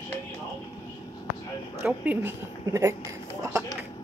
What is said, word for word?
Don't be mean, Nick. Fuck.